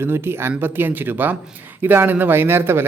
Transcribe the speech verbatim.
ഇരുന്നൂറ്റി അൻപത്തി അഞ്ച് രൂപ. ഇതാണ് ഇന്ന് വൈകുന്നേരത്തെ വില.